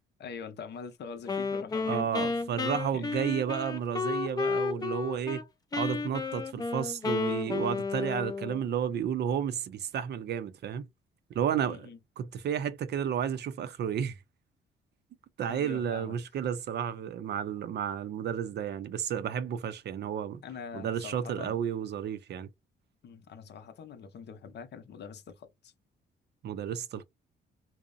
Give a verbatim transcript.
ايوه انت عمال تغذي فيه في الراحة الجاية. اه، فالراحة والجاية بقى مرازية بقى، واللي هو ايه، اقعد اتنطط في الفصل وي- واقعد اتريق على الكلام اللي هو بيقوله، هو مش بيستحمل جامد، فاهم؟ اللي هو انا م-م. كنت فيا حتة كده اللي هو عايز اشوف اخره ايه. كنت ايوه عيل فاهمك. مشكلة الصراحة في- مع ال- مع المدرس ده يعني، بس بحبه فشخ يعني، هو انا مدرس صراحة شاطر قوي وظريف يعني. م، انا صراحة اللي كنت بحبها كانت مدرسة الخط. مدرسة